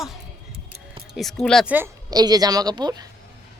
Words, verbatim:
school আছে, এই যে জামা কাপড়